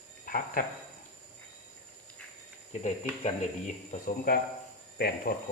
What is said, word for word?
ผักครับจะได้ติดกันได้ดีผสมกับแป้งทอด